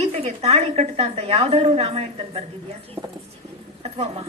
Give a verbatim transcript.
ಸೀತೆಗೆ ತಾಳಿ ಕಟ್ಟುತ್ತ ಅಂತ ಯಾವ್ದಾದ್ರು ರಾಮಾಯಣದಲ್ಲಿ ಬರ್ದಿದ್ಯಾ ಅಥವಾ